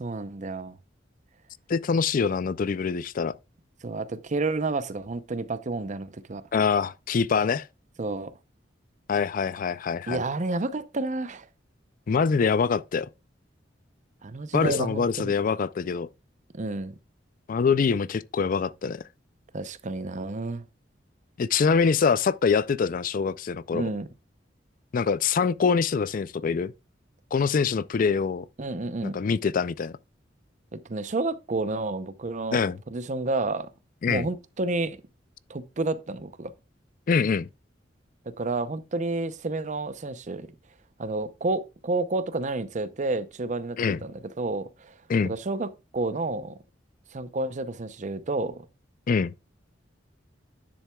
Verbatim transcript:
そうなんだよ。絶対楽しいよな、あんなドリブルできたら。そう、あとケイロル・ナバスが本当に化け物だよ、あの時は。ああ、キーパーね。そはいはいはいはいう。いや、はい。あれやばかったな。マジでやばかったよ。あの時代バルサもバルは本当に。サでやばかったけど、うん。マドリーも結構やばかったね。確かにな。え、ちなみにさ、サッカーやってたじゃん、小学生の頃。うん。なんか参考にしてた選手とかいる？この選手のプレーをうんうんうん。なんか見てたみたいな。えっとね、小学校の僕のうん。ポジションが、うん。もう本当にトップだったの、僕が。うんうん。だから本当に攻めの選手、あの、高、高校とかなるにつれて中盤になっうん。てったんだけど、だからうん。小学校の参考にしてた選手で言うと、うん。